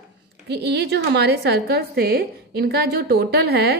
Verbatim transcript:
कि ये जो हमारे सर्कल्स थे इनका जो टोटल है